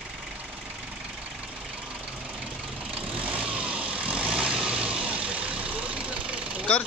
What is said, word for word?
कर